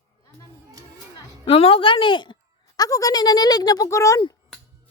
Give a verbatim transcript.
Mamo gani. Ako gani nanilig na pagkuron.